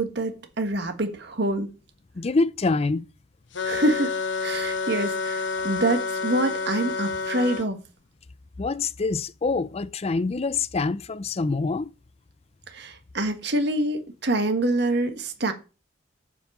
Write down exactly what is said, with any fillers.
That a rabbit hole. Give it time. Yes, that's what I'm afraid of. What's this? Oh, a triangular stamp from Samoa? Actually, triangular stamp.